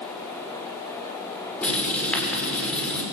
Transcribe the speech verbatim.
(no speech)